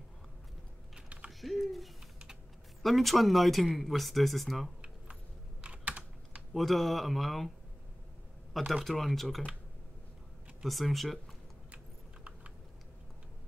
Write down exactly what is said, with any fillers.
Let me try knighting with this now. What uh, am I on? Adept range, okay. The same shit.